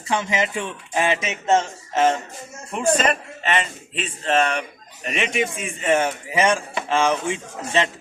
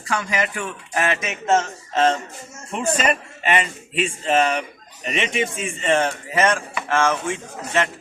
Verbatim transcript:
come here to uh, take the uh, food set, and his uh, relatives is uh, here uh, with that